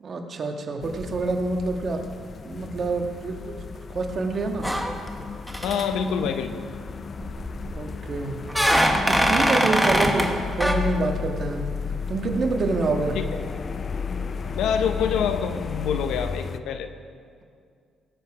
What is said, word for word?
अच्छा अच्छा, होटल्स वगैरह में मतलब क्या, मतलब कॉस्ट फ्रेंडली है ना? हाँ बिल्कुल भाई बिल्कुल। ओके ठीक है, तो चलो कोई नहीं, बात करते हैं। तुम कितने बजे में आओगे? ठीक है, मैं आ जाऊँ, हो जाओ, आपको बोलोगे आप एक दिन पहले।